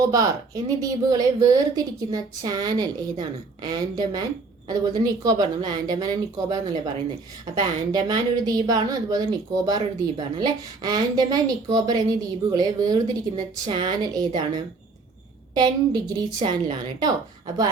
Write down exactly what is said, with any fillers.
നിക്കോബാർ എന്നീ ദ്വീപുകളെ വേർതിരിക്കുന്ന ചാനൽ ഏതാണ്? ആൻഡമാൻ, അതുപോലെ തന്നെ നിക്കോബാർ. നമ്മൾ ആൻഡമാൻ ആൻഡ് നിക്കോബാർ എന്നല്ലേ പറയുന്നത്. അപ്പൊ ആൻഡമാൻ ഒരു ദ്വീപാണ്, അതുപോലെ നിക്കോബാർ ഒരു ദ്വീപാണ് അല്ലെ. ആൻഡമാൻ നിക്കോബാർ എന്നീ ദ്വീപുകളെ വേർതിരിക്കുന്ന ചാനൽ ഏതാണ്? ടെൻ ഡിഗ്രി ചാനലാണ് കേട്ടോ. അപ്പൊ